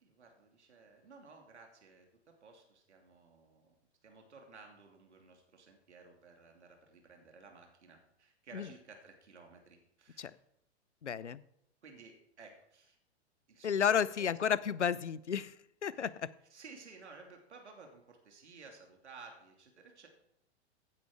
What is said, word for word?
Sì, guarda, dice: "No, no, grazie, tutto a posto, stiamo stiamo tornando lungo il nostro sentiero per andare a riprendere la macchina, che era Quindi circa a tre chilometri." ceh, bene. Quindi, ecco, il E loro sì, succo ancora più basiti. Sì, sì, no, con cortesia, salutati, eccetera, ecce